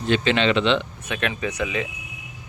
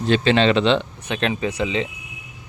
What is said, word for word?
J P ನಗರದ second ಪೇಸಲ್ಲಿ